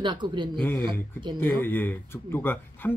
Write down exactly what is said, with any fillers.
낳고 그랬네. 예, 그때 예, 죽도가 음.